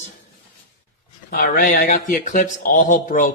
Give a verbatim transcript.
All right, I got the Eclipse all broke.